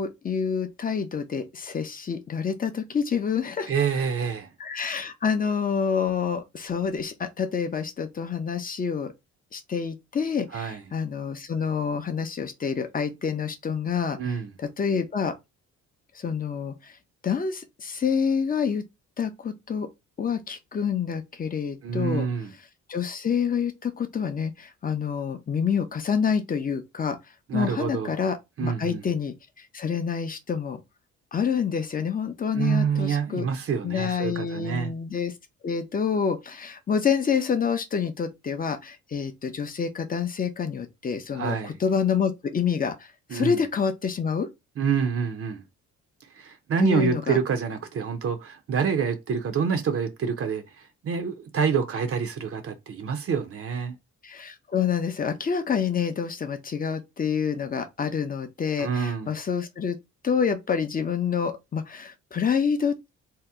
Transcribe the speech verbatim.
という態度で接しられた時、自分ええええええ。あの、そうでしあ、例えば人と話をしていて、はい。あの、その話をしている相手の人が、うん。例えば、その、男性が言ったことは聞くんだけれうーど、ん。女性が言ったことはね、あの、耳を貸さないというか、もうなるほど。鼻から、うんうま、相手ん。にされない人もあるんですよね。ほんとはね、あうーん、いや、いって欲しくますよね、なそういう方いね。んですけど、もう全然その人にとっては、えっと、女性か男性かによって、そのはい。言葉の持つ意味がそれでうん。変わってしまううんうんうん。と何を言ってるいうのがかじゃなくて、ほんと、誰が言ってるか、どんな人が言ってるかで、ね、う態度を変えたりする方っていますよね。そうなんですよ。明らかにね、どうしても違うっていうのがあるのうで、ま、ん。そうするとやっぱり自分の、ま、プライド